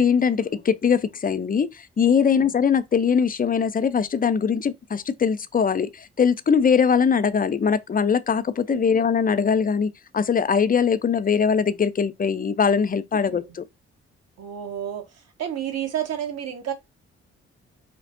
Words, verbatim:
ఏంటంటే గట్టిగా ఫిక్స్ అయింది. ఏదైనా సరే నాకు తెలియని విషయమైనా సరే ఫస్ట్ దాని గురించి ఫస్ట్ తెలుసుకోవాలి. తెలుసుకొని వేరే వాళ్ళని అడగాలి. మనకు వల్ల కాకపోతే వేరే వాళ్ళని అడగాలి గానీ, అసలు ఐడియా లేకుండా వేరే వాళ్ళ దగ్గరికెళ్ళిపోయి వాళ్ళని హెల్ప్ అడగొద్దు. ఓహో! అంటే మీ రిసర్చ్ అనేది మీరింకా